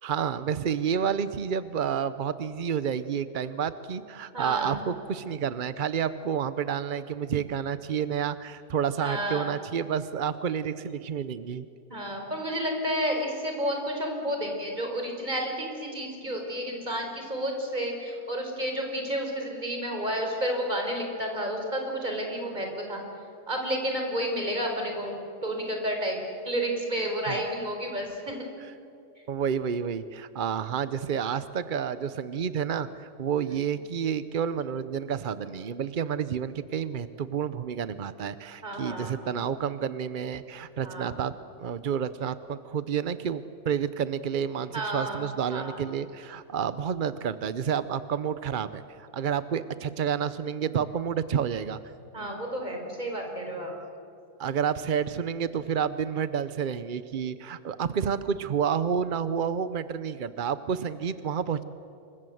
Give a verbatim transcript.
हाँ, वैसे ये वाली चीज़ अब अ, बहुत ईज़ी हो जाएगी एक टाइम बाद कि अ, आपको हाँ। कुछ नहीं करना है, खाली आपको वहाँ पे डालना है कि मुझे एक गाना चाहिए नया, थोड़ा-सा हट के होना हाँ। चाहिए, बस आपको लिरिक्स लिखी मिलेंगी। हाँ, पर मुझे लगता है इससे बहुत कुछ हम खो देंगे, जो ओरिजिनैलिटी किसी चीज़ की होती है, एक इंसान की सोच से और उसके जो पीछे उसकी ज़िंदगी में हुआ है, उस पर वो गाने लिखता था, उसका तो कुछ अलग ही वो महत्व था। अब लेकिन अब वही मिलेगा अपने को, टोनी कक्कड़ टाइप लिरिक्स में वो राइमिंग होगी बस। वही, वही, वही। अ, हाँ, जैसे आज तक अ, जो संगीत है ना, वो ये है कि ये केवल मनोरंजन का साधन नहीं है, बल्कि हमारे जीवन के कई महत्वपूर्ण भूमिका निभाता है, हाँ, कि जैसे हाँ। तनाव कम करने में, हाँ। रचनाता अ, जो रचनात्मक होती है ना कि वो प्रेरित करने के लिए, मानसिक स्वास्थ्य में हाँ, सुधार लाने के हाँ। लिए अ, बहुत मदद करता है। जैसे आप आपका मूड खराब है, अगर आप कोई अच्छा-अच्छा गाना सुनेंगे तो आपका मूड अच्छा हो जाएगा। हाँ, वो तो है, वो सही बात कह रहे हो आप। अगर आप सैड सुनेंगे तो फिर आप दिन भर डल से रहेंगे कि आपके साथ कुछ हुआ हो ना हुआ हो मैटर नहीं करता, आपको संगीत वहां पहुंच